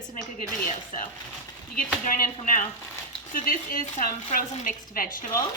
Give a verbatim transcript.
to make a good video, so you get to join in from now. So this is some frozen mixed vegetables.